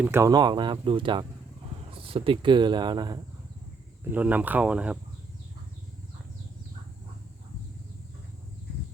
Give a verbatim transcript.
เป็นเก่านอกนะครับดูจากสติกเกอร์แล้วนะฮะเป็นรถนำเข้านะครับ